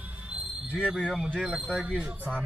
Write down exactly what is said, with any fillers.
जी भैया, मुझे लगता है कि